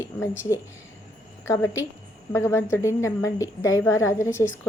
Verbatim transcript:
మంచిదే. కాబట్టి భగవంతుడిని నమ్మండి, దైవారాధన చేసుకోండి.